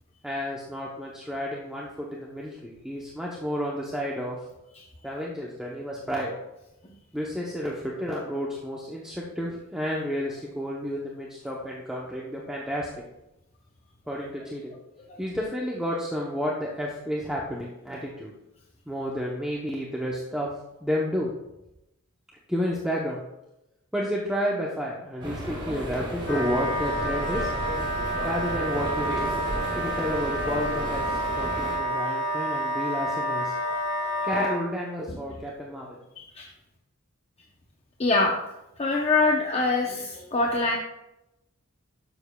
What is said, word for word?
Has not much riding one foot in the military. He's much more on the side of the Avengers than he was prior. This is a reflected on Rhodes' most instructive and realistic overview in the midst of encountering the fantastic, according to Cheatham. He's definitely got some what the F is happening attitude, more than maybe the rest of them do, given his background. But it's a trial by fire, and he's speaking adapted to what the threat is rather than what he is. To be fair about the Paul has working for Iron Man and Brie Larson as Carol Danvers or Captain Marvel. Yeah, Conrad as Scotland